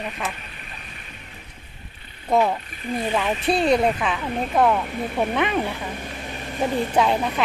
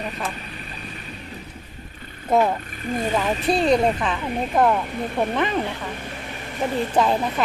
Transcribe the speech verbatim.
นะคะก็มีหลายที่เลยค่ะอันนี้ก็มีคนนั่งนะคะก็ดีใจนะคะ